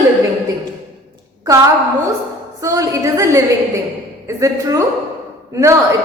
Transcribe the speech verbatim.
living thing. Cow moves, so it is a living thing. Is it true? No, it